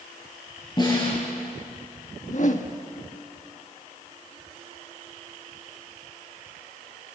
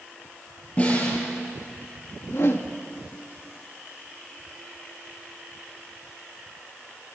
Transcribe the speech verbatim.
(no speech)